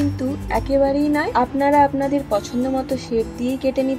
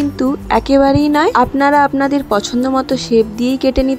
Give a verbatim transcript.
কিন্তু একেবারেই নয়, আপনারা আপনাদের পছন্দ মতো শেপ দিয়েই কেটে নিতে